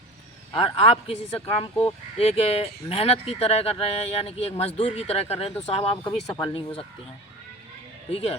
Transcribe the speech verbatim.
और आप किसी से काम को एक मेहनत की तरह कर रहे हैं, यानी कि एक मजदूर की तरह कर रहे हैं, तो साहब आप कभी सफल नहीं हो सकते हैं। ठीक है,